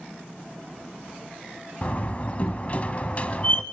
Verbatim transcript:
(no speech)